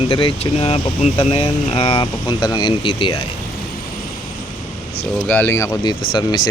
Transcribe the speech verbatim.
Diretso na papunta na yan, uh, papunta ng N K T I. So galing ako dito sa